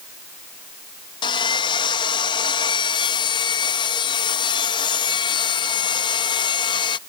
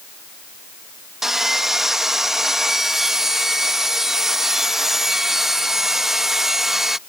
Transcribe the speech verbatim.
(no speech)